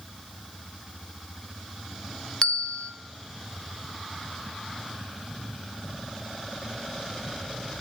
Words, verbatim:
(no speech)